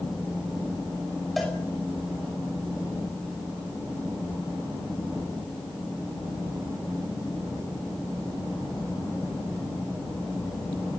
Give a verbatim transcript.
(no speech)